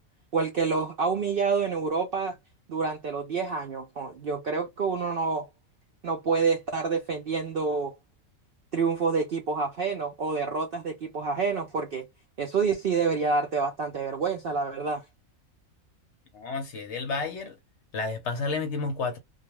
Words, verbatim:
o el que los ha humillado en Europa durante los diez años. Oh, Yo creo que uno no, no puede estar defendiendo triunfos de equipos ajenos o derrotas de equipos ajenos, porque eso sí sí debería darte bastante vergüenza, la verdad. No, si es del Bayern, la vez pasada le metimos cuatro.